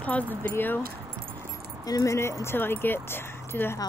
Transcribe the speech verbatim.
pause the video in a minute until I get to the house.